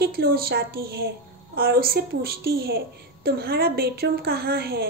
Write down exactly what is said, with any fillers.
के क्लोज जाती है और उससे पूछती है तुम्हारा बेडरूम कहाँ है।